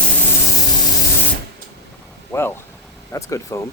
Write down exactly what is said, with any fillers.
Well, that's good foam.